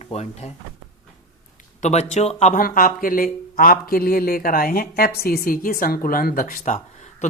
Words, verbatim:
Point है। तो बच्चों अब हम आपके लिए आपके लिए लेकर आए हैं एफ सी सी की संकुलन दक्षता।